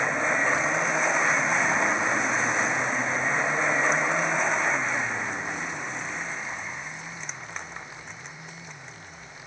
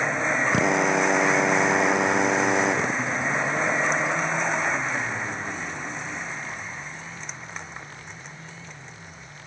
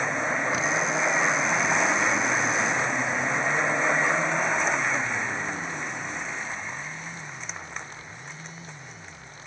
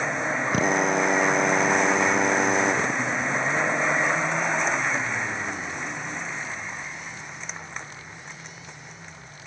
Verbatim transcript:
(no speech)